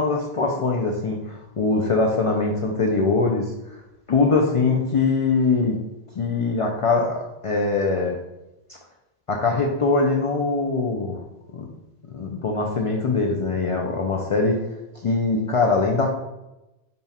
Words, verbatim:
das situações, assim, os relacionamentos anteriores, tudo assim que, que aca, é, acarretou ali no, no nascimento deles, né? E é uma série que, cara, além da